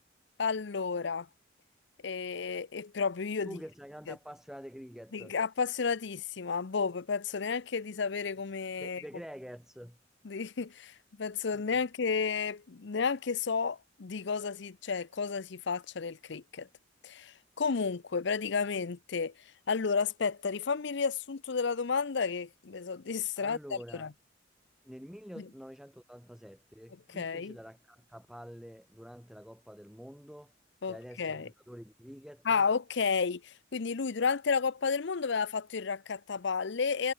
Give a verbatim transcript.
Allora, e, e proprio io Tu di che sei una grande cricket, appassionata di di- cricket. appassionatissima, boh, penso neanche di sapere The, come, The Crackers. di- penso neanche, neanche so di cosa si, cioè, cosa si faccia nel cricket. Comunque, praticamente, allora, aspetta, rifammi il riassunto della domanda che mi sono distratta. Allora, Allora, nel millenovecentottantasette ok, chi fece da raccattapalle durante la Coppa del Mondo, che adesso è ok. allenatore di cricket? Ah, ok. Quindi lui durante la Coppa del Mondo aveva fatto il raccattapalle e